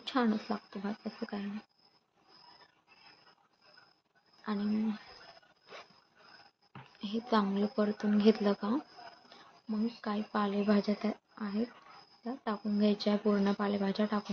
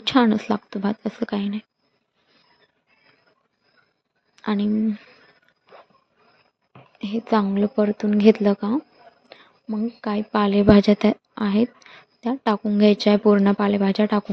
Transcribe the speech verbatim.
छानच लागतो भात, असं काही नाही. आणि हे चांगलं परतून घेतलं का मग काय पालेभाज्या त्या आहेत त्या टाकून घ्यायच्या आहे. पूर्ण पालेभाज्या टाकून